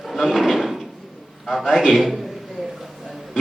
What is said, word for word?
ನಂಬಿಕೆ. ಹಾಗಾಗಿ